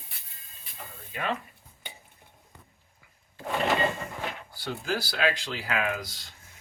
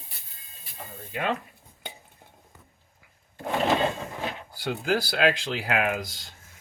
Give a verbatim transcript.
There we go. So this actually has